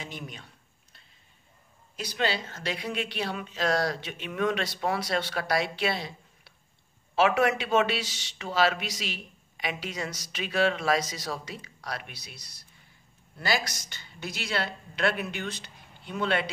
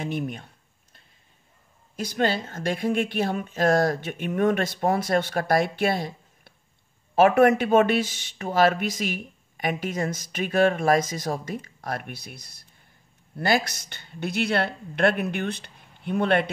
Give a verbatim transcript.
Anaemia. इसमें देखेंगे कि हम जो इम्यून रिस्पॉन्स है उसका टाइप क्या है। Auto antibodies to RBC antigens trigger lysis of the RBCs. Next disease है ड्रग इंड्यूस्ड हीमोलाइटिक